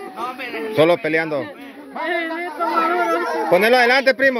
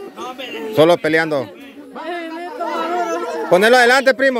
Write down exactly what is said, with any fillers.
Solo peleando. Ponelo adelante, primo.